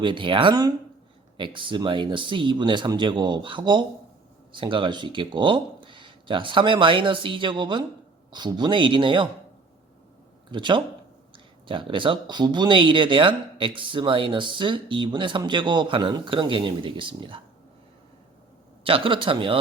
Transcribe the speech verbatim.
에 대한 x 마이너스 이분의 삼 제곱 하고 생각할 수 있겠고, 자, 삼의 마이너스 이 제곱은 구분의 일이네요. 그렇죠? 자, 그래서 구분의 일에 대한 x 마이너스 이분의 삼 제곱 하는 그런 개념이 되겠습니다. 자, 그렇다면